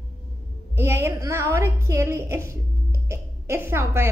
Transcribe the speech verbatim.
E aí, na hora que ele, ele, ele salta ela,